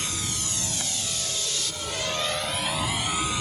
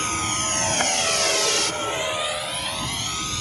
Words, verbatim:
(no speech)